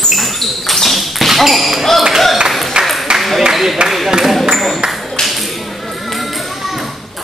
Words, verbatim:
Está bien, está bien, está bien.